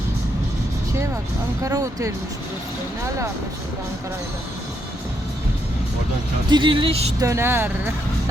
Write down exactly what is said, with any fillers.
Şeye bak, Ankara Otel'miş burası. Ne alakası Ankara'yla? Diriliş döner.